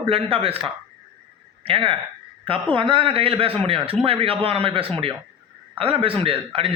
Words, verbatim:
பிளண்ட்டாக பேசுகிறான். ஏங்க கப்பு வந்தால் தானே கையில் பேச முடியும், சும்மா எப்படி கப்பு வாங்கின மாதிரி பேச முடியும்? அதெல்லாம் பேச முடியாது. அடிஞ்சு